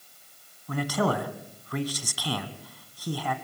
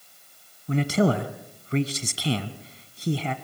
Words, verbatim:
When Attila reached his camp, he had